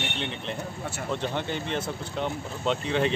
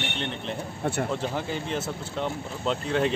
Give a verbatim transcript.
निकले निकले हैं। अच्छा। और जहाँ कहीं भी ऐसा कुछ काम बाकी रह गया